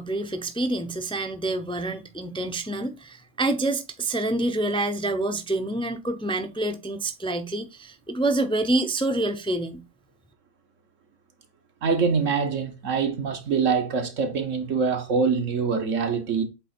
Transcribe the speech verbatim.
brief experiences and they weren't intentional. I just suddenly realized I was dreaming and could manipulate things slightly. It was a very surreal feeling. I can imagine. Uh, It must be like uh, stepping into a whole new reality.